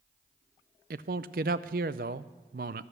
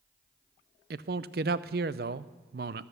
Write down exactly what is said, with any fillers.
It won't get up here, though, Mona.